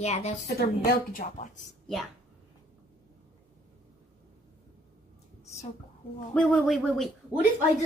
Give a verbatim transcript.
Yeah, that's... But they're milk droplets. Yeah. So cool. Wait, wait, wait, wait, wait. What if I just...